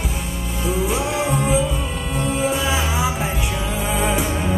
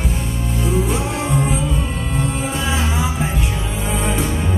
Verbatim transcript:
Oh, I bet you.